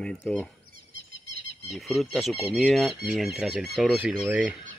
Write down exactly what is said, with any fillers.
Disfruta su comida mientras el toro Siloé